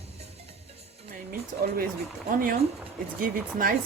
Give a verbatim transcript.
My meat always with onion. It gives it nice